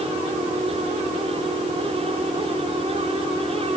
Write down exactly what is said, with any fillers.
(no speech)